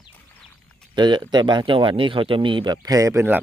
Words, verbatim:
แต่แต่บางจังหวัดนี่เขาจะมีแบบแพเป็นหลัก